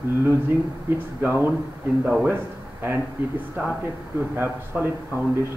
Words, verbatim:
losing its ground in the west, and it started to have solid foundation